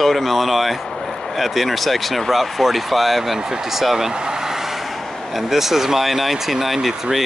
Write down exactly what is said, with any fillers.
Odom, Illinois, at the intersection of Route forty-five and fifty-seven, and this is my nineteen ninety-three